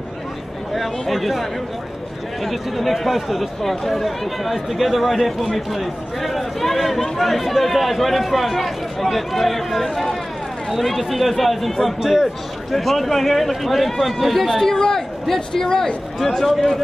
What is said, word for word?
Yeah, one more just, time. Here we go. And just to the next poster, just for guys together right here for me, please. Let me see those eyes right in front. And get right here, please. And let me just see those eyes in front, please. Ditch. Ditch. Right here, looking right in front, please. Ditch to your right. Ditch to your right. Ditch all the way down.